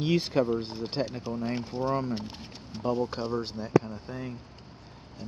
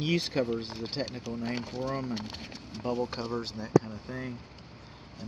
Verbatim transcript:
Use covers is a technical name for them, and bubble covers and that kind of thing.